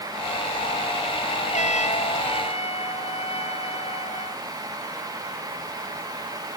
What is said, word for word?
(no speech)